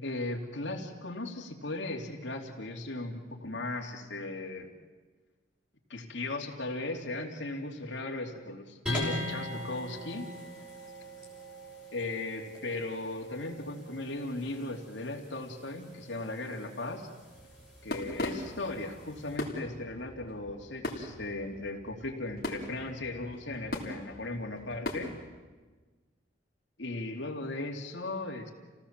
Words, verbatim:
Eh, clásico, no sé si podría decir clásico, yo soy un poco más este, quisquilloso tal vez. eh, Antes tenía un gusto raro este, por los libros de Charles Bukowski, eh, pero también te cuento que me he leído un libro este, de Lev Tolstoy que se llama La Guerra y la Paz, que es historia, justamente este, relata los hechos este, entre el conflicto entre Francia y Rusia en la época de Napoleón Bonaparte. Y luego de eso, este,